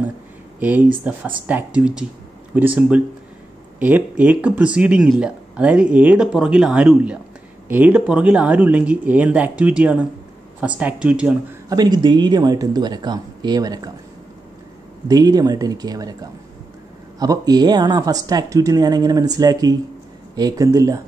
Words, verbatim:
A is the first activity. Very simple. A എക്ക് preceding ഇല്ല, അതായത് എയുടെ പുറകിൽ ആരുമില്ല. എയുടെ പുറകിൽ ആരുമില്ലെങ്കിൽ എ എന്ത് ആക്ടിവിറ്റിയാണ്? ഫസ്റ്റ് ആക്ടിവിറ്റിയാണ്. അപ്പോൾ എനിക്ക് ധൈര്യമായിട്ട് എന്ത് വരക്കാം? എ വരക്കാം. ധൈര്യമായിട്ട് എനിക്ക് എ വരക്കാം. അപ്പോൾ എ ആണ് ആ ഫസ്റ്റ് ആക്ടിവിറ്റി എന്ന് ഞാൻ എങ്ങനെ മനസ്സിലാക്കി? എക്ക് എന്തില്ല,